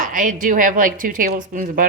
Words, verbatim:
I do have like two tablespoons of butter.